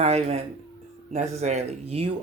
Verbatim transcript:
not even necessarily. You